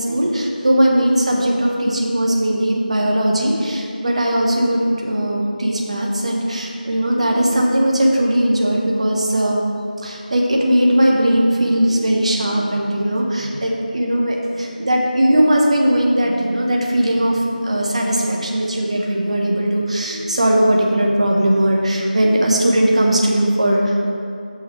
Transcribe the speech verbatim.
school, though my main subject of teaching was mainly biology, but I also would uh, teach maths, and you know that is something which I truly enjoyed because uh, like it made my brain feels very sharp, and you know like you know wh- that you, you must be knowing that you know that feeling of uh, satisfaction which you get when you are able to solve a particular problem, or when a student comes to you for